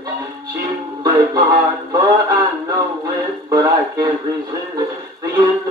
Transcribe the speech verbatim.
She breaks my heart, but I know it, but I can't resist the